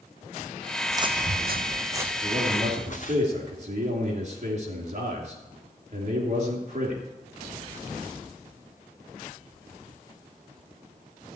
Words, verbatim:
It wasn't much of a face, I could see, only his face and his eyes, and they wasn't pretty.